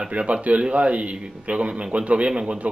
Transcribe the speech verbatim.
al primer partido de liga y creo que me encuentro bien, me encuentro